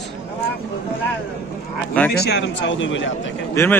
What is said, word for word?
Nima ishlarimiz savdo bo'lyapti aka? Bermaysiz.